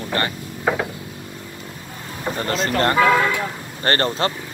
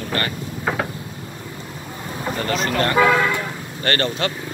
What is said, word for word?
một cái rất là xứng đáng. Đây đầu thấp